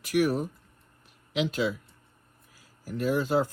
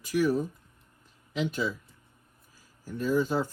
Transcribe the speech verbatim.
to enter. And there's our